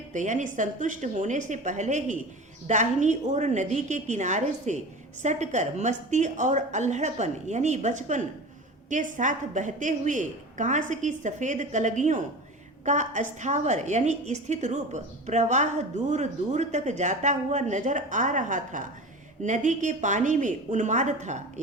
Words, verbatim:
यानी संतुष्ट होने से पहले ही दाहिनी ओर नदी के किनारे से सटकर मस्ती और अल्हड़पन यानी बचपन के साथ बहते हुए कांस की सफेद कलगियों का अस्थावर यानी स्थित रूप प्रवाह दूर दूर तक जाता हुआ नजर आ रहा था। नदी के पानी में उन्माद था।